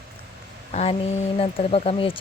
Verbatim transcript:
आणि नंतर बघा मी याची